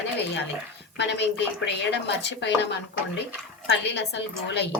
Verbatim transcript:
వేయాలి. మనం ఇంకా ఇప్పుడు వేయడం మర్చిపోయినాం అనుకోండి, పల్లీలు అసలు గోలయ్యి